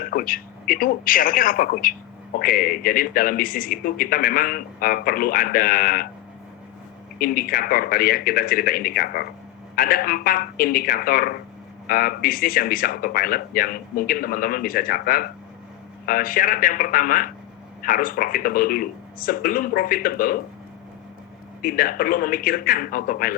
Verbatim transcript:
Coach. Itu syaratnya apa, Coach? Oke, jadi dalam bisnis itu kita memang uh, perlu ada indikator tadi ya, kita cerita indikator. Ada empat indikator uh, bisnis yang bisa autopilot yang mungkin teman-teman bisa catat. Uh, syarat yang pertama harus profitable dulu. Sebelum profitable, tidak perlu memikirkan autopilot.